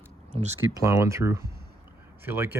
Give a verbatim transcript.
I'll just keep plowing through. I feel like